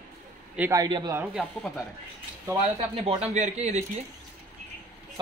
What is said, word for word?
एक आइडिया बता रहा हूँ कि आपको पता रहे। तो आ जाते हैं अपने बॉटम वेयर के। ये देखिए